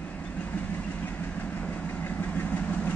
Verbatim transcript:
(no speech)